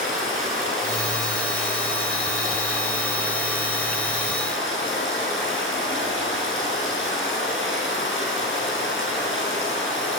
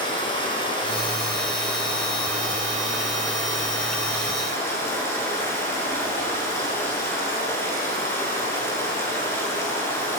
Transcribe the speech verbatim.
(no speech)